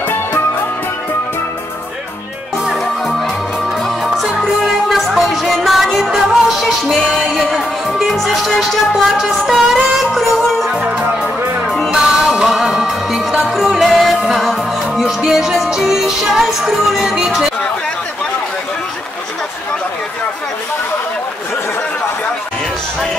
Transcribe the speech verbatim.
Królewna spojrzy na nie, to się śmieje, więc ze szczęścia płacze stary król. Mała, piękna królewna już bierze z dzisiaj z królewiczej.